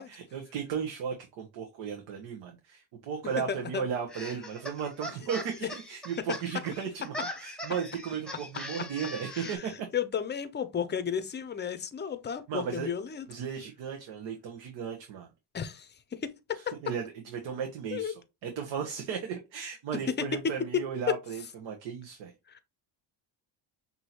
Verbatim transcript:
Eu fiquei tão em choque com o porco olhando pra mim, mano. O porco olhava pra mim, eu olhava pra ele, mano. Eu falei, mano, tem um porco aqui. E o porco gigante, mano. Mano, tem que comer o porco me morder, velho. Eu também, pô, porco é agressivo, né? Isso não, tá? Mano, porco mas é violento. Mas ele é gigante, mano. Leitão gigante, mano. Ele, é, ele vai ter um metro e meio só. Aí tô falando sério. Mano, ele olhou pra mim, eu olhava pra ele e falei, mano, que isso, velho?